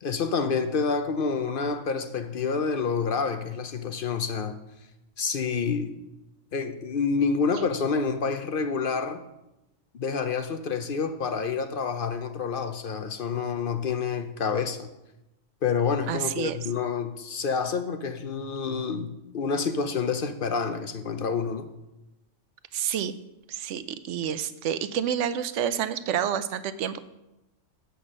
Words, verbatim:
Eso también te da como una perspectiva de lo grave que es la situación. O sea, si eh, ninguna persona en un país regular dejaría a sus tres hijos para ir a trabajar en otro lado. O sea, eso no, no tiene cabeza. Pero bueno, es como que Así es. no se hace porque es l- una situación desesperada en la que se encuentra uno, ¿no? Sí, sí, y este, y qué milagro ustedes han esperado bastante tiempo.